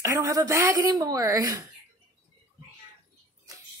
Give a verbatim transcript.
I don't have a bag anymore.